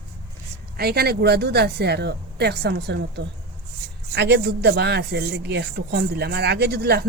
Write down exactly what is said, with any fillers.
আর এখানে গুঁড়া দুধ আছে আরো এক চামচের মতো। আগে দুধ দেওয়া আছে একটু কম দিলাম, আর আগে যদি